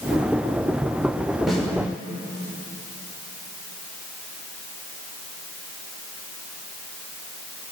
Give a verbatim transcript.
(no speech)